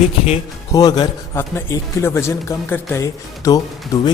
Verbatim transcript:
एक है हो अगर अपना एक किलो वजन कम करता है तो दुबे